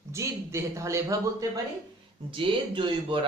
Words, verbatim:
জীবদেহে, তাহলে এভাবে বলতে পারি যে জৈব